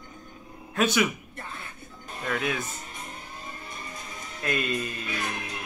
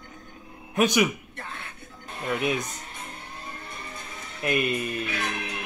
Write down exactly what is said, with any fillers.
Henshin! There it is. Hey.